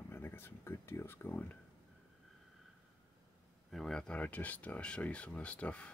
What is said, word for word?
Man, they got some good deals going. Anyway, I thought I'd just uh, show you some of the stuff